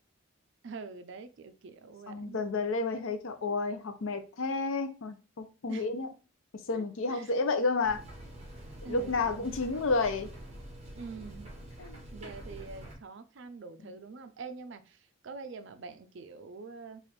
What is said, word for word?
Ừ, đấy, kiểu, kiểu vậy. Xong dần dần lên mới thấy, kiểu, ôi, học mệt thế, thôi không không nghĩ nữa. Ngày xưa mình nghĩ học dễ vậy cơ mà, lúc nào cũng chín mười. Ừm, giờ thì, ờ, khó khăn đủ thứ, đúng không? Ê, nhưng mà có bao giờ mà bạn, kiểu, ơ